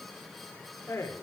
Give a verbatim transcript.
Hey.